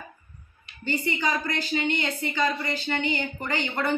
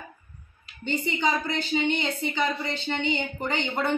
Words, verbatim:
BC corporation అని SC corporation అని కూడా ఇవ్వడం